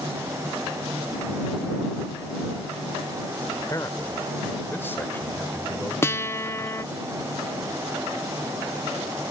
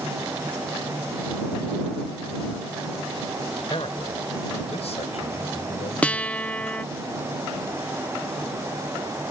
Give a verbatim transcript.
Apparently, this section is